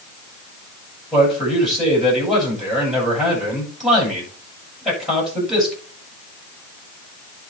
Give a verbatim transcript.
But for you to say that he wasn't there and never had been, blimey, that cops the biscuit.